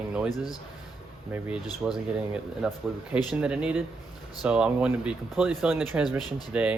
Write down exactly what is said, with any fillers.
noises. Maybe it just wasn't getting enough lubrication that it needed. So I'm going to be completely filling the transmission today.